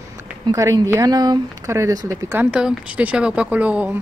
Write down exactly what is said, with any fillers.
Mâncare indiană, care e destul de picantă și deși aveau pe acolo